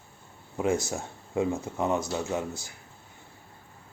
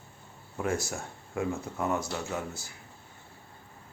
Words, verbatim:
Bu isə hörmətli kanal izləyicilərimiz,